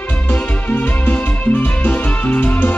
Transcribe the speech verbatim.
(no speech)